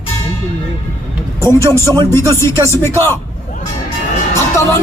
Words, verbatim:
공정성을 믿을 수 있겠습니까? 답답합니다.